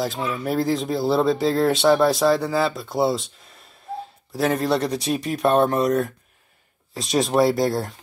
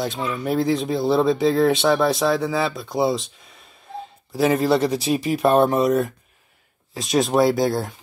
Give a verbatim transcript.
motor. Maybe these will be a little bit bigger side by side than that, but close. But then if you look at the T P Power motor, it's just way bigger.